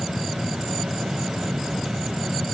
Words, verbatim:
(no speech)